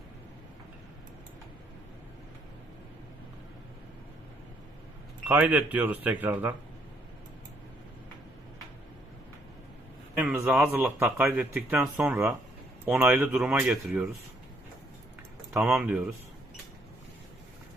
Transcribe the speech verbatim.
Kaydet diyoruz tekrardan. Filmimizi hazırlıkta kaydettikten sonra onaylı duruma getiriyoruz. Tamam diyoruz.